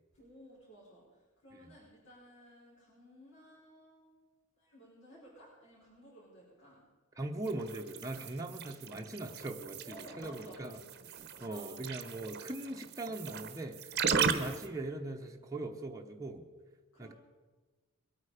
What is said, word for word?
오, 좋아, 좋아. 그러면은 일단은 강남을 먼저 해볼까? 아니면 강북을 먼저 해볼까? 강북을 먼저 해볼게요. 난 강남은 사실 많지는 않더라고요. 맛집 찾아보니까. 어, 그냥 뭐 큰 식당은 많은데 맛집이나 이런 데는 사실 거의 없어가지고.